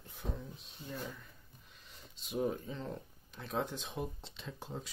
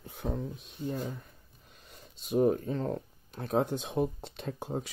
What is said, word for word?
from here. So, you know, I got this whole tech collection